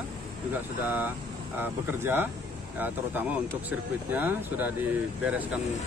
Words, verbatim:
juga sudah uh, bekerja, ya, terutama untuk sirkuitnya sudah dibereskan